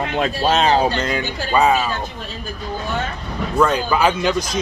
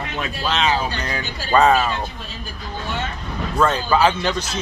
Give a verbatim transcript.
I'm like, wow, man, wow. Right, but I've never seen